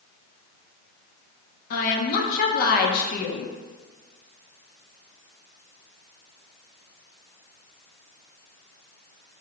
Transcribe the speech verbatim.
I am much obliged to you.